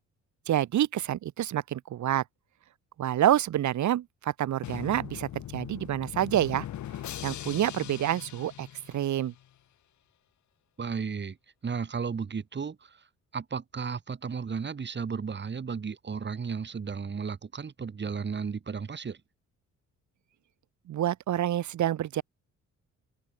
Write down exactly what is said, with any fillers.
Jadi kesan itu semakin kuat. Walau sebenarnya fata morgana bisa terjadi di mana saja ya yang punya perbedaan suhu ekstrim. Baik. Nah, kalau begitu, apakah fatamorgana bisa berbahaya bagi orang yang sedang melakukan perjalanan di padang pasir? Buat orang yang sedang berjalan